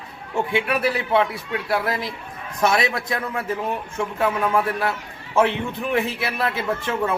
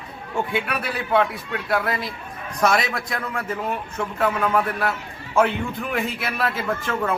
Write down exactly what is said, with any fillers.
ਉਹ ਖੇਡਣ ਦੇ ਲਈ ਪਾਰਟੀਸਪੇਟ ਕਰ ਰਹੇ ਨੇ। ਸਾਰੇ ਬੱਚਿਆਂ ਨੂੰ ਮੈਂ ਦਿਲੋਂ ਸ਼ੁਭਕਾਮਨਾਵਾਂ ਦਿੰਦਾ ਔਰ ਯੂਥ ਨੂੰ ਇਹੀ ਕਹਿਣਾ ਕਿ ਬੱਚੋ